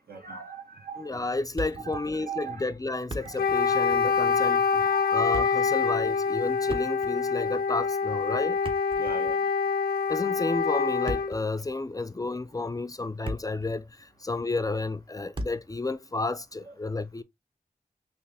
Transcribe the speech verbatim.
right now. Yeah, it's like for me, it's like deadlines, expectation, and the consent uh, hustle vibes. Even chilling feels like a task now, right? Yeah, yeah. Isn't same for me, like uh, same as going for me. Sometimes I read somewhere when uh, that even fast, uh, like